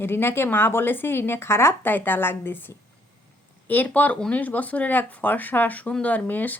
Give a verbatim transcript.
রিনাকে মা বলেছি রিনা খারাপ, তাই তালাক দিছি। এরপর উনিশ বছরের এক ফর্সা সুন্দর মেয়ের